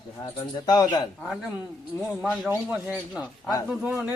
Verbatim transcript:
હા તમે જતા હો તાર. હા હું માન જાઉં પણ છે આટલું થોડું